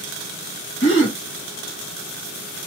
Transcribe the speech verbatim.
(no speech)